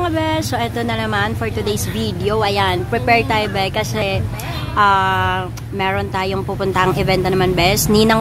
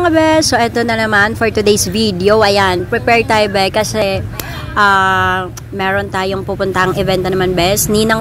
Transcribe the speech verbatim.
So ito na naman for today's video. Ayan, prepare tayo be kasi uh, meron tayong pupuntang event na naman bes. Ninang